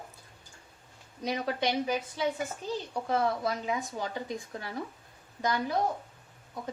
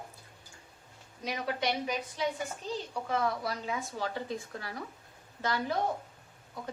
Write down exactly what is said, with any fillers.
నేను ఒక ten bread స్లైసెస్కి ఒక వన్ గ్లాస్ వాటర్ తీసుకున్నాను. దానిలో ఒక